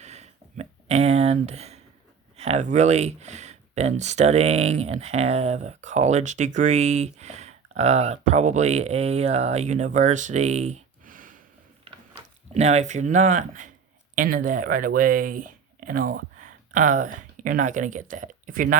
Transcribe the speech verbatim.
and have really been studying and have a college degree, uh, probably a uh, university. Now, if you're not into that right away, you know, uh, you're not going to get that. If you're not